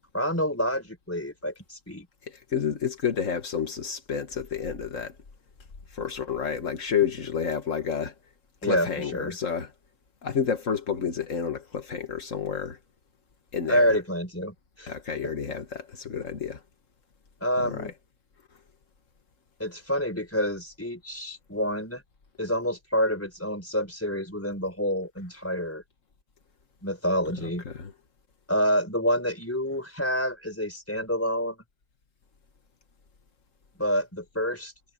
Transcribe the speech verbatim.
chronologically, if I can speak. Because it's good to have some suspense at the end of that first one, right? Like shows usually have like a Yeah, for cliffhanger, sure. so I think that first book needs to end on a cliffhanger somewhere in I already there. plan to. Okay, you already have that. That's a good idea. All Um, right. it's funny because each one is almost part of its own sub-series within the whole entire mythology. Okay. Uh, the one that you have is a standalone, but the first